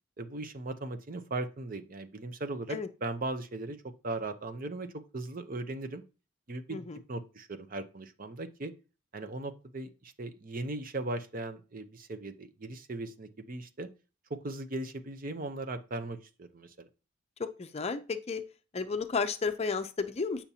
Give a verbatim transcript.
Ve bu işin matematiğinin farkındayım. Yani, bilimsel olarak Evet. ben bazı şeyleri çok daha rahat anlıyorum ve çok hızlı öğrenirim gibi Hı bir hı. dipnot düşüyorum her konuşmamda ki, hani, o noktada, işte, yeni işe başlayan, eee, bir seviyede, giriş seviyesindeki bir işte çok hızlı gelişebileceğimi onlara aktarmak istiyorum mesela. Çok güzel. Peki, hani, bunu karşı tarafa yansıtabiliyor musun?